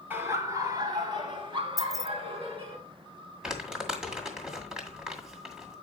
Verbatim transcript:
(no speech)